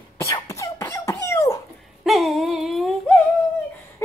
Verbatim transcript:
Pew, pew, pew, pew.